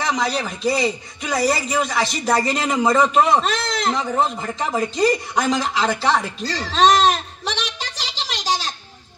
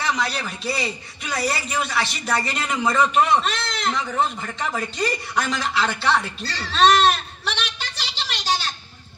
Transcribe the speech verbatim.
माझे भडके तुला एक दिवस अशी दागिन्याने मरवतो मग रोज भडका भडकी आणि मग अडका अडकी मग